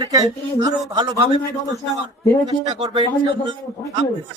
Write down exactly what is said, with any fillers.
ভালোভাবে চেষ্টা করবে।